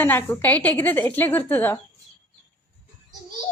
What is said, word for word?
నాకు కైట్ ఎగిరేది ఎట్లా ఎగురుతుందో